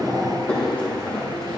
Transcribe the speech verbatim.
(no speech)